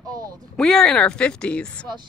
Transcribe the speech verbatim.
old. We are in our fifties. Well,